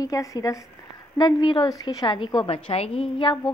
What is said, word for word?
क्या सीरस रणवीर और उसकी शादी को बचाएगी या वो